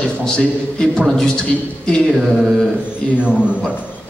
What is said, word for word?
français et pour l'industrie et, euh, et euh, voilà.